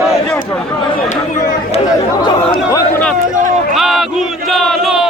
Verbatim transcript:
아군 자로